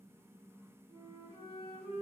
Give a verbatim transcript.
(no speech)